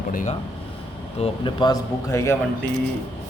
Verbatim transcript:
पड़ेगा। तो अपने पास बुक है क्या बंटी?